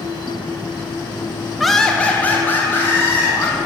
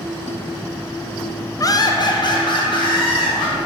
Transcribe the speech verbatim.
(no speech)